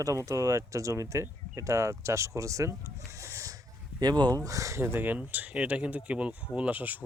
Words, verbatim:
কাঠা মতো একটা জমিতে এটা চাষ করেছেন। এবং দেখেন এটা কিন্তু কেবল ফুল আসা শুরু